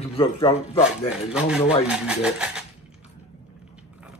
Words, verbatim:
Stop, stop, stop that. I don't know why you do that.